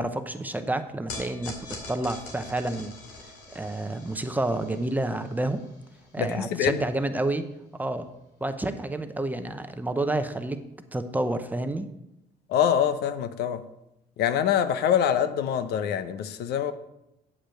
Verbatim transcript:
معرفكش بيشجعك لما تلاقي انك بتطلع فعلا موسيقى جميله عجباهم، هتشجع جامد قوي. اه وهتشجع جامد قوي، يعني الموضوع ده هيخليك تتطور، فاهمني؟ اه اه فاهمك طبعا. يعني انا بحاول على قد ما اقدر يعني، بس زي ما